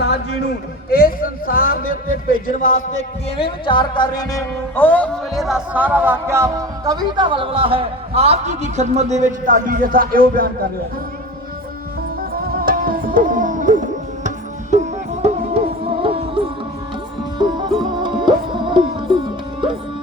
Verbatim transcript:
ਮਹਾਰਾਜ ਜੀ ਨੂੰ ਇਸ ਸੰਸਾਰ ਦੇ ਉੱਤੇ ਭੇਜਣ ਵਾਸਤੇ ਕਿਵੇਂ ਵਿਚਾਰ ਕਰ ਰਹੇ ਨੇ, ਉਸ ਵੇਲੇ ਦਾ ਸਾਰਾ ਵਾਕਿਆ ਕਵੀ ਦਾ ਵਲਵਲਾ ਹੈ। ਆਪ ਜੀ ਦੀ ਖਿਦਮਤ ਦੇ ਵਿੱਚ ਤੁਹਾਡੀ ਜਥਾ ਇਹੋ ਬਿਆਨ ਕਰ ਰਿਹਾ ਹੈ।